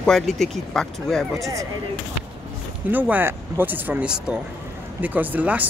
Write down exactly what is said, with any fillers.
quietly take it back to where I bought it. You know why I bought it from a store? Because the last